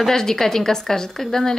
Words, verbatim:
Подожди, Катенька скажет, когда налегает.